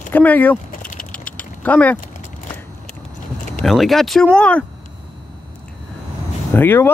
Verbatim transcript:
Come here, you. Come here. I only got two more. You're welcome.